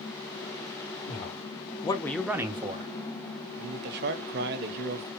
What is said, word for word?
What were you running for? Let the shark cry, the hero